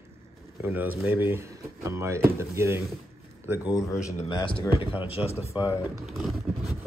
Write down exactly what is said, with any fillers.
Who knows, maybe I might end up getting the gold version, the master grade, to kind of justify it.